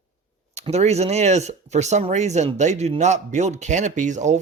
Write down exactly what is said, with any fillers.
The reason is, for some reason, they do not build canopies over